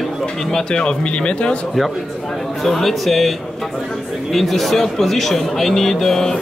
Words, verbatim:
in matter of millimeters. Yep. So let's say in the third position, I need uh,